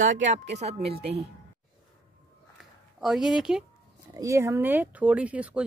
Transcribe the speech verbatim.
आके आपके साथ मिलते हैं। और ये देखिए, ये हमने थोड़ी सी इसको